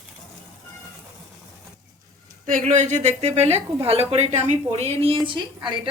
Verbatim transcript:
তো এগুলো এই যে দেখতে পেলে খুব ভালো করে এটা আমি পরিয়ে নিয়েছি আর এটা